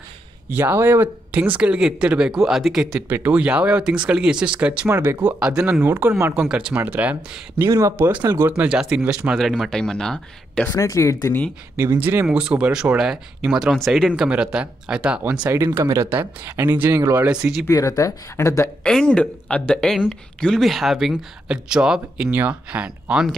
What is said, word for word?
ಯಾವ ಯಾವ ಥಿಂಗ್ಸ್ಗಳಿಗೆ ಎತ್ತಿಡಬೇಕು ಅದಕ್ಕೆ ಎತ್ತಿಟ್ಬಿಟ್ಟು ಯಾವ ಯಾವ ಥಿಂಗ್ಸ್ಗಳಿಗೆ ಎಷ್ಟೆಷ್ಟು ಖರ್ಚು ಮಾಡಬೇಕು ಅದನ್ನು ನೋಡ್ಕೊಂಡು ಮಾಡ್ಕೊಂಡು ಖರ್ಚು ಮಾಡಿದ್ರೆ ನೀವು ನಿಮ್ಮ ಪರ್ಸ್ನಲ್ ಗ್ರೋತ್ ಮೇಲೆ ಜಾಸ್ತಿ ಇನ್ವೆಸ್ಟ್ ಮಾಡಿದ್ರೆ ನಿಮ್ಮ ಟೈಮನ್ನು ಡೆಫಿನೆಟ್ಲಿ ಹೇಳ್ತೀನಿ ನೀವು ಇಂಜಿನಿಯರಿಂಗ್ ಮುಗಿಸ್ಕೊ ಬರೋಷ್ಟೊಳಗೆ ನಿಮ್ಮ ಹತ್ರ ಒಂದು ಸೈಡ್ ಇನ್ಕಮ್ ಇರುತ್ತೆ ಆಯಿತಾ, ಒಂದು ಸೈಡ್ ಇನ್ಕಮ್ ಇರುತ್ತೆ ಆ್ಯಂಡ್ ಇಂಜಿನಿಯರಿಂಗ್ ಒಳ್ಳೆ ಸಿ ಜಿ ಪಿ ಇರುತ್ತೆ and at the end at the end you will be having a job in your hand on